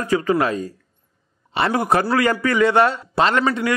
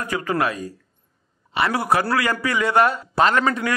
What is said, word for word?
చెబుతున్నాయి. ఆమెకు కర్నూలు ఎంపీ లేదా పార్లమెంటు